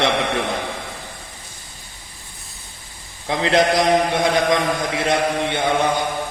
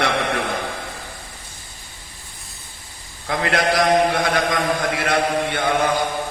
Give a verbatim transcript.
berdoa. Kami datang ke hadapan hadirat-Mu ya Allah